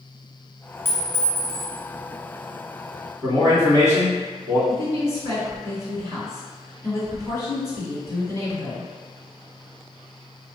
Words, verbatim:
For more information, or it can be spread quickly through the house and with proportionate speed through the neighborhood.